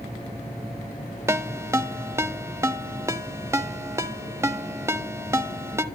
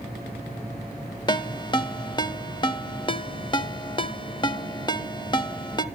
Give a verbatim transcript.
(no speech)